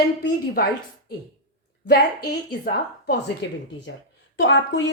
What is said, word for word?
then P divides A, where A is a positive integer. तो आपको ये